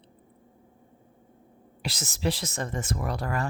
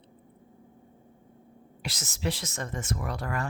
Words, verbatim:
You're suspicious of this world around